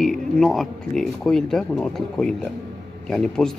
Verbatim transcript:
نقط للكويل ده ونقط للكويل ده، يعني بوزيتيف